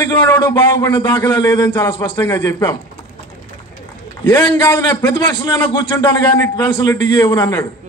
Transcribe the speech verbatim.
Road బాగుపడిన దాఖలా లేదని చాలా స్పష్టంగా చెప్పాం. ఏం కాదు, నేను ప్రతిపక్షంలో కూర్చుంటాను కానీ పెన్షన్లు డిఏ ఇవ్వను అన్నాడు.